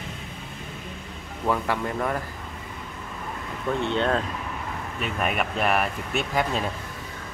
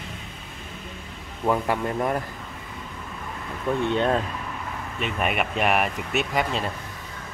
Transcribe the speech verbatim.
quan tâm em nói đó, có gì á liên hệ gặp và trực tiếp phép nha nè.